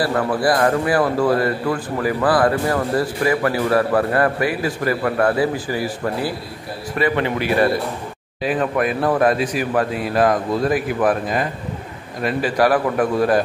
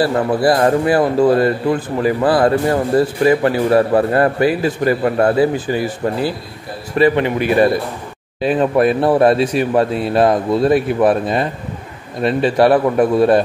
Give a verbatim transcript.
நமக்கு அருமையாக வந்து ஒரு டூல்ஸ் மூலமா அருமையாக வந்து ஸ்ப்ரே பண்ணி விடுறாரு பாருங்க. பெயிண்ட் ஸ்ப்ரே பண்ணுற அதே மிஷினை யூஸ் பண்ணி ஸ்ப்ரே பண்ணி முடிக்கிறாரு. ஏங்கப்பா என்ன ஒரு அதிசயம் பார்த்தீங்களா, குதிரைக்கு பாருங்க ரெண்டு தலை கொண்ட குதிரை.